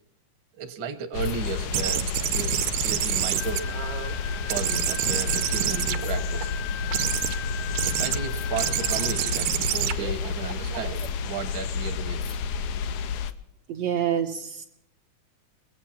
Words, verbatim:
It's like the early years where those little microcosms of where the children do practice. I think it's part of the community that before they even understand what that really means. Yes.